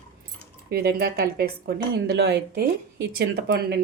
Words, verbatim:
ఈ విధంగా కలిపేసుకొని ఇందులో అయితే ఈ చింతపండుని